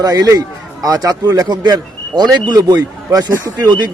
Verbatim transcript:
তারা এলেই চাঁদপুরের লেখকদের অনেকগুলো বই প্রায় সত্তরটির অধিক